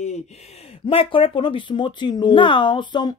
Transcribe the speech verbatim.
My correct will not be small thing, no. Now, some